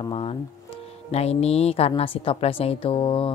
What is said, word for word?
teman. Nah ini karena si toplesnya itu